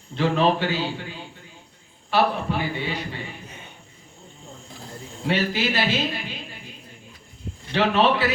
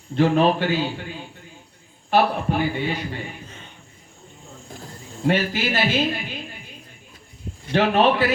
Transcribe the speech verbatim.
जो नौकरी अब अपने देश में मिलती नहीं, जो नौकरी